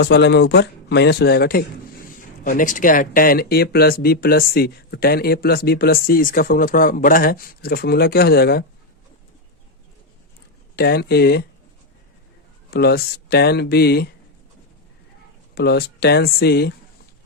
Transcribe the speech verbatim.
वाला में ऊपर माइनस हो जाएगा, ठीक। और नेक्स्ट क्या है, टेन ए प्लस बी प्लस सी। तो टेन ए प्लस बी प्लस सी, इसका फॉर्मूला थोड़ा बड़ा है, इसका फॉर्मूला क्या हो जाएगा, टेन ए plus ten B plus ten सी